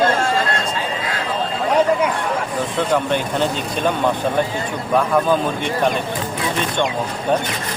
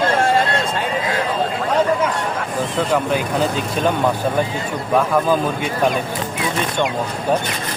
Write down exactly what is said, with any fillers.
দর্শক আমরা এখানে দেখছিলাম মাশাআল্লাহ কিছু বাহামা মুরগির কালেকশন, খুবই চমৎকার।